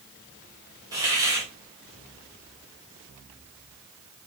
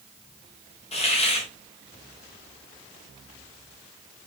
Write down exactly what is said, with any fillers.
(no speech)